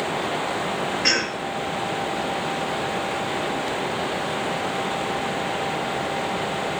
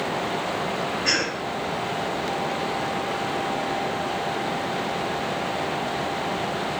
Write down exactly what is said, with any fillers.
(no speech)